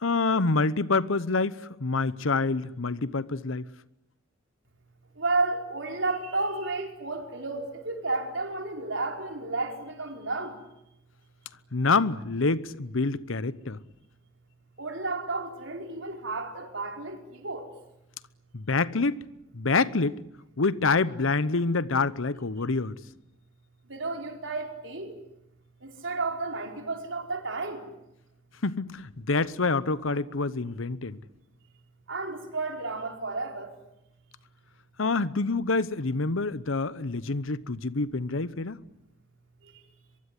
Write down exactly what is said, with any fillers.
Uh, multi-purpose life, my child, multi-purpose life. Well, old laptops weigh four kilos. If you kept them on your lap, your legs become numb. Numb legs build character. Old laptops didn't even have the backlit keyboards. Backlit, backlit. We type blindly in the dark like warriors. Below you type A instead of the ninety percent of the time. That's why autocorrect was invented. And destroyed grammar forever. Uh, do you guys remember the legendary two G B pen drive era?